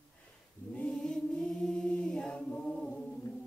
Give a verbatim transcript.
Nini ya Mungu